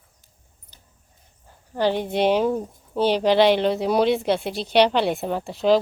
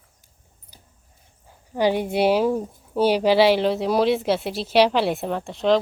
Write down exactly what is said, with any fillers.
আর এই যে এবার আইলো যে মরিচ গাছে খেয়ে ফেলেছে মাথা সব